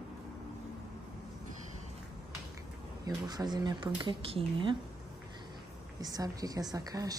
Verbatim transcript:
Eu vou fazer minha panquequinha. E sabe o que que é essa caixa?